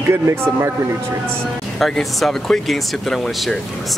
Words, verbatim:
Good mix of micronutrients. Alright, guys, so I have a quick gains tip that I want to share with you. So